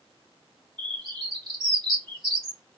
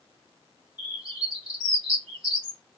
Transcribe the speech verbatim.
(no speech)